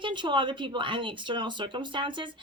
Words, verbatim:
control other people and the external circumstances,